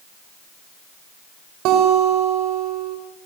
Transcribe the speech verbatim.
(no speech)